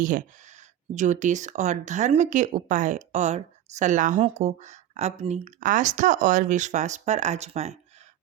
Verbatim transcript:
है। ज्योतिष और धर्म के उपाय और सलाहों को अपनी आस्था और विश्वास पर आजमाएं।